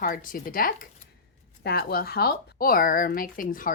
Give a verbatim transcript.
card to the deck. That will help, or make things hard.